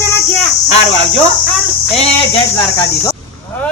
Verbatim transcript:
હારું આવજો. એ જય દ્વારકાધીશ.